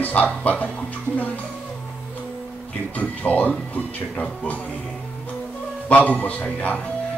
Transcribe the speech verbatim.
শাক পাতায় কিছু নাই, কিন্তু জল ফুটছে টকবগিয়ে। বাবু মশাইরা